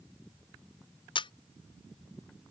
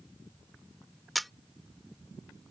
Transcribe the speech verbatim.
(no speech)